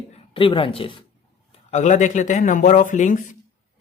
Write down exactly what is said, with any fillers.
Tree branches. अगला देख लेते हैं नंबर ऑफ लिंक्स।